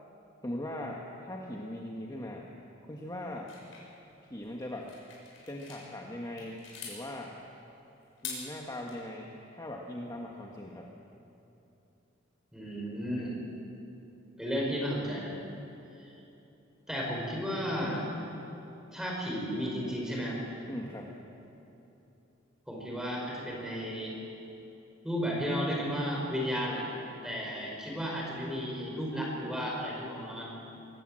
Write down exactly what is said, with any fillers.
สมมุติว่าถ้าผีมีจริงขึ้นมาคุณคิดว่าผีมันจะแบบเป็นฉากฉากยังไงหรือว่ามีหน้าตายังไงถ้าแบบอิงตามหลักความจริงครับอืมเป็นเรื่องที่น่าสนใจนะแต่ผมคิดว่าถ้าผีมีจริงๆใช่ไหมอืมครับผมคิดว่าอาจจะเป็นในรูปแบบที่เราเรียกกันว่าวิญญาณแต่คิดว่าอาจจะไม่มีรูปลักษณ์หรือว่าอะไรที่มองเรา